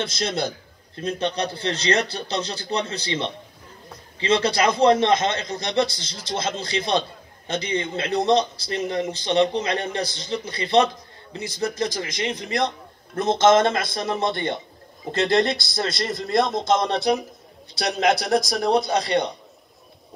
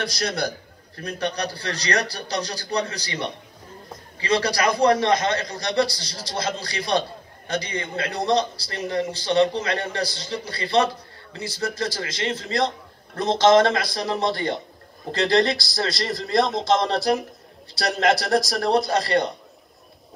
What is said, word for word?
الشمال في منطقة في جهة طوجة تطوان الحسيمة. كما كتعرفوا أن حرائق الغابات سجلت واحد الانخفاض، هذه معلومة خصني نوصلها لكم على أنها سجلت انخفاض بنسبة ثلاثة وعشرين بالمئة بالمقارنة مع السنة الماضية، وكذلك ستة وعشرين بالمئة مقارنة مع ثلاث سنوات الأخيرة.